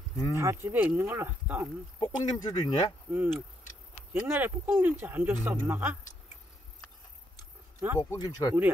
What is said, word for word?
음. 다 집에 있는 걸로 왔어. 볶음김치도 있네? 응. 옛날에 볶음김치 안 줬어, 음. 엄마가? 어? 볶음김치가 우리